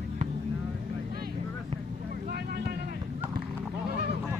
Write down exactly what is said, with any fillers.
来来来来来！